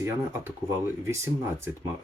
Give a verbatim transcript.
росіяни атакували вісімнадцятьма